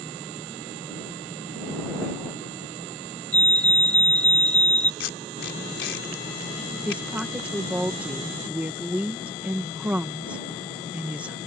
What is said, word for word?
His pockets were bulging with wheat and crumbs, and his